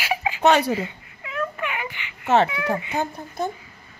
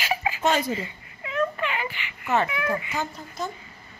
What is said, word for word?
काय सोडे काढते थांब थांब थांब थांब